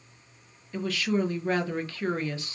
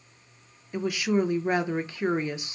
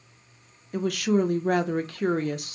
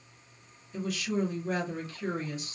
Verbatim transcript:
It was surely rather a curious